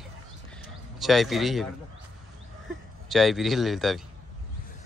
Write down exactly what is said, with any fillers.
चाय पी रही है, चाय पी रही है ललिता भी।